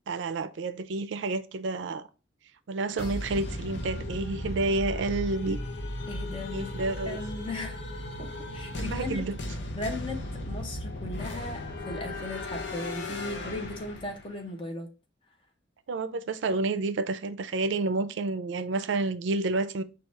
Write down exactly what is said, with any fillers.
لا لا لا بجد في في حاجات كده. ولا مثلا أغنية خالد سليم بتاعت ايه هدا يا قلبي. اهدى يهدى. استنى. دي بحبها كانت جدا. رنت مصر كلها في الألفينات حرفيا، دي الرينج تون بتاعت كل الموبايلات. أنا بس بسمع الأغنية دي فتخيل تخيلي إن ممكن يعني مثلا الجيل دلوقتي